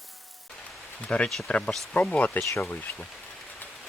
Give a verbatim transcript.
До речі, треба ж спробувати, що вийшло.